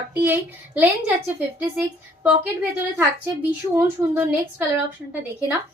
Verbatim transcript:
Forty eight, length যাচ্ছে fifty six, pocket ভেতরে থাকছে ভীষণ সুন্দর। নেক্সট কালার অপশনটা দেখে নাও,